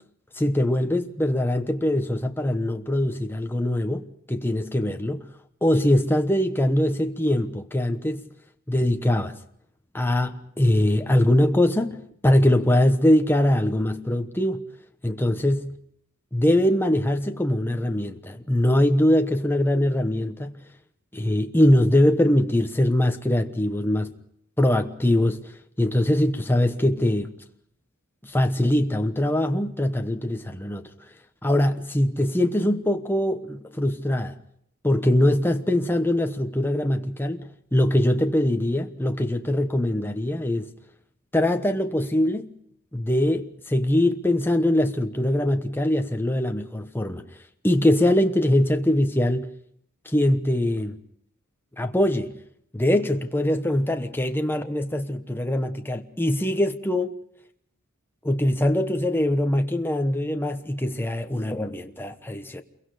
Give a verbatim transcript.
Si te vuelves verdaderamente perezosa para no producir algo nuevo, que tienes que verlo, o si estás dedicando ese tiempo que antes dedicabas a eh, alguna cosa para que lo puedas dedicar a algo más productivo. Entonces, debe manejarse como una herramienta. No hay duda que es una gran herramienta eh, y nos debe permitir ser más creativos, más proactivos. Y entonces, si tú sabes que te facilita un trabajo, tratar de utilizarlo en otro. Ahora, si te sientes un poco frustrada porque no estás pensando en la estructura gramatical, lo que yo te pediría, lo que yo te recomendaría es trata en lo posible de seguir pensando en la estructura gramatical y hacerlo de la mejor forma. Y que sea la inteligencia artificial quien te apoye. De hecho, tú podrías preguntarle qué hay de malo en esta estructura gramatical y sigues tú utilizando tu cerebro, maquinando y demás, y que sea una herramienta adicional.